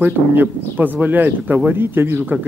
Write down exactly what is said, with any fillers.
Поэтому мне позволяет это варить. Я вижу, как